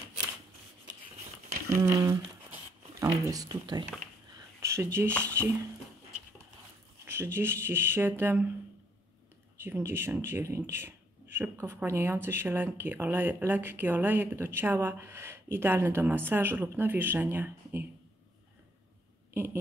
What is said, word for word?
O, jest tutaj trzydzieści, trzydzieści siedem, dziewięćdziesiąt dziewięć. Szybko wchłaniający się lekki, olej, lekki olejek do ciała, idealny do masażu lub nawilżenia i, i, i